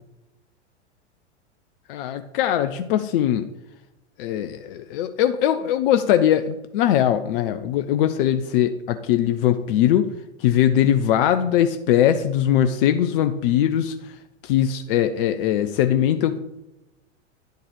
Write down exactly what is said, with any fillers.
Ah, cara, tipo assim, é, eu, eu, eu, eu gostaria, na real, na real, eu, go- eu gostaria de ser aquele vampiro que veio derivado da espécie dos morcegos vampiros que é, é, é, se alimentam.